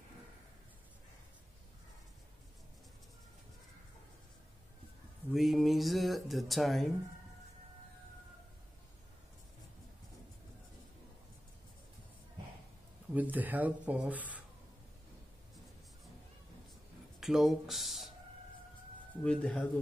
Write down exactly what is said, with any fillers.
We measure the time with the help of clocks, with the help of